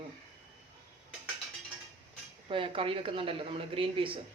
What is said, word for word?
ഇപ്പോൾ കറി വെക്കുന്നുണ്ടല്ലോ നമ്മൾ green peas,